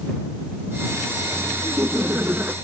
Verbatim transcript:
(no speech)